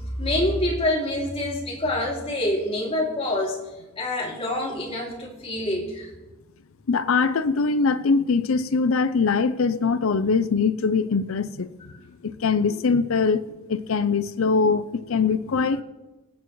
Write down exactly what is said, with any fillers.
Many people miss this because they never pause uh, long enough to feel it. The art of doing nothing teaches you that life does not always need to be impressive. It can be simple, it can be slow, it can be quiet.